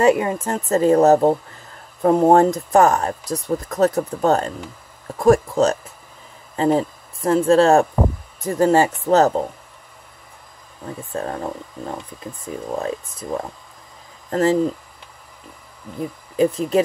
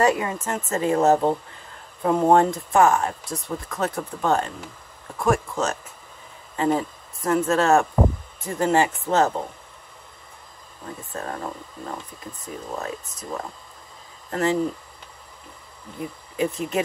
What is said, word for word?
Set your intensity level from one to five just with a click of the button, a quick click, and it sends it up to the next level. Like I said, I don't know if you can see the lights too well. And then you, if you get